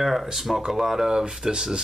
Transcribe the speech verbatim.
I smoke a lot of. This is